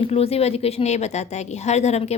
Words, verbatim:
inclusive education ये बताता है कि हर धर्म के